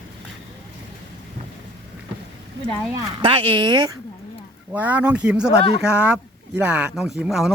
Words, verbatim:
ผู้ใดอ่ะตาเอ๋ว้าวน้องขิมสวัสดีครับอีหล่าน้องขิมเอา